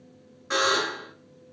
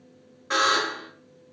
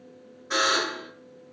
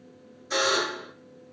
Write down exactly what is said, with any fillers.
(no speech)